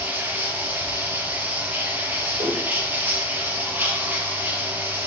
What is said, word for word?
(no speech)